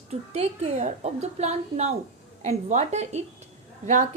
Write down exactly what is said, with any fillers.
to take care of the plant now and water it. Rakesh